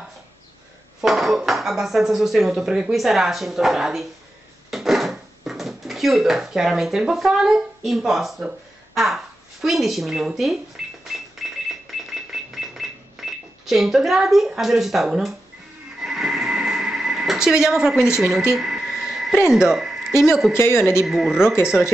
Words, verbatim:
fuoco abbastanza sostenuto perché qui sarà a cento gradi. Chiudo chiaramente il boccale, imposto a quindici minuti, cento gradi a velocità uno. Ci vediamo fra quindici minuti. Prendo il mio cucchiaione di burro, che sono